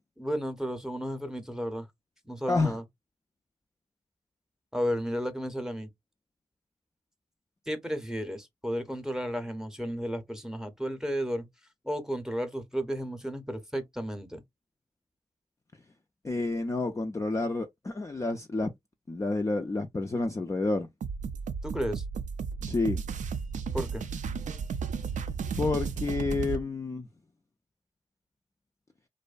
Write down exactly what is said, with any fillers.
Bueno, pero son unos enfermitos, la verdad. No saben Ah, nada. A ver, mira la que me sale a mí. ¿Qué prefieres? ¿Poder controlar las emociones de las personas a tu alrededor o controlar tus propias emociones perfectamente? eh, no, controlar las, las, las de la- las personas alrededor. ¿Tú crees? Sí, ¿Por qué? porque mm,